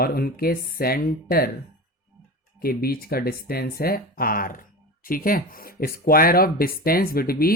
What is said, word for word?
और उनके सेंटर के बीच का डिस्टेंस है आर। ठीक है, स्क्वायर ऑफ डिस्टेंस बिटवीन